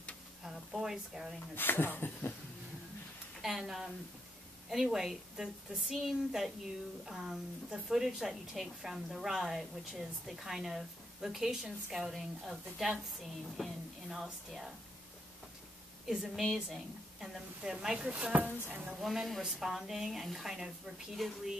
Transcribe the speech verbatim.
uh, Boy Scouting itself. And um, anyway, the, the scene that you, um, the footage that you take from the ride, which is the kind of location scouting of the death scene in, in Ostia, is amazing. And the, the microphones and the woman responding and kind of repeatedly